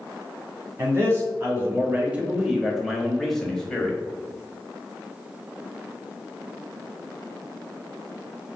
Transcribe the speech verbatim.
And this I was more ready to believe after my own recent experience.